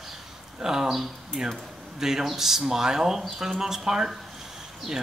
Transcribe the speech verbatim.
Um, you know, they don't smile for the most part.